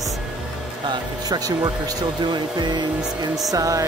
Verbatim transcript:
Uh, construction workers still doing things inside.